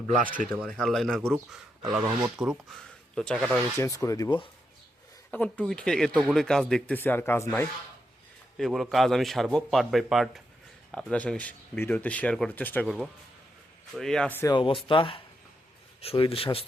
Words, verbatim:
Blast হইতে পারে, আল্লাহ না করুক, আল্লাহ রহমত করুক। তো চাকাটা আমি চেঞ্জ করে দিব। এখন টুকিটকে এতগুলোই কাজ দেখতেছি, আর কাজ নাই। এগুলো কাজ আমি সারবো পার্ট বাই পার্ট, আপনাদের সঙ্গে ভিডিওতে শেয়ার করার চেষ্টা করব। তো এই আছে অবস্থা, শরীর স্বাস্থ্য